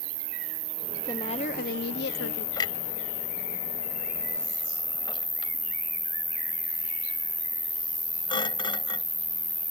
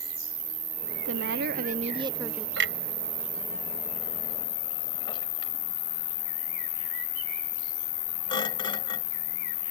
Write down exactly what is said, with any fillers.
The matter of immediate review.